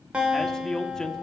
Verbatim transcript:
As to the old gentleman